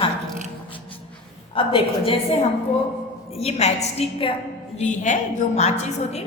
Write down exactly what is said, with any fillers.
आगे। अब देखो जैसे हमको ये मैच स्टिक ली है, जो माचिस होती है